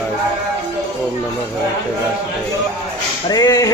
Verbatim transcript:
ओम नमः भगवते वासुदेवाय। अरे